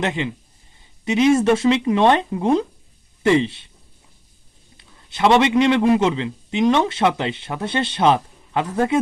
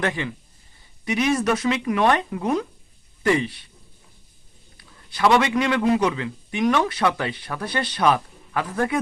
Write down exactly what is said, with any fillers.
দেখেন তিরিশ দশমিক নয় গুণ তেইশ, স্বাভাবিক নিয়মে গুণ করবেন, তিন নং সাতাইশ, সাতাশের সাত হাতে থাকে